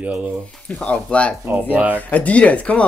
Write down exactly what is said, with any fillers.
Yellow. All black. All black. Adidas, come on.